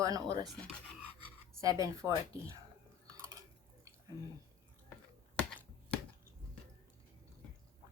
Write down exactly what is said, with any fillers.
Anong oras na? seven forty. Um,